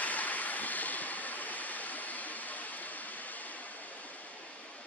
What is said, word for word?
(no speech)